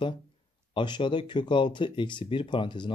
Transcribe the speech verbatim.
Aşağıda kök altı eksi bir parantezine